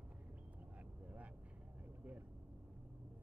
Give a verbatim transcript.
Adalah anjir.